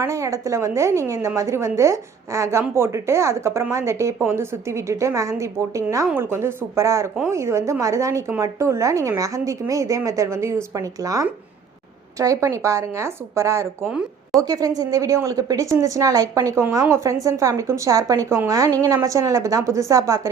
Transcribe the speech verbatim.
ஆன இடத்துல வந்து நீங்கள் இந்த மாதிரி வந்து கம் போட்டுட்டு அதுக்கப்புறமா இந்த டேப்பை வந்து சுற்றி விட்டுட்டு மெஹந்தி போட்டிங்கன்னா உங்களுக்கு வந்து சூப்பராக இருக்கும். இது வந்து மருதாணிக்கு மட்டும் இல்லை, நீங்கள் மெஹந்திக்குமே இதே மெத்தட் வந்து யூஸ் பண்ணிக்கலாம். ட்ரை பண்ணி பாருங்கள், சூப்பராக இருக்கும். ஓகே ஃப்ரெண்ட்ஸ், இந்த வீடியோ உங்களுக்கு பிடிச்சிருந்துச்சுன்னா லைக் பண்ணிக்கோங்க, உங்கள் ஃப்ரெண்ட்ஸ் அண்ட் ஃபேமிலிக்கும் ஷேர் பண்ணிக்கோங்க. நீங்கள் நம்ம சேனலில் இப்போ தான் புதுசாக பார்க்குறீங்க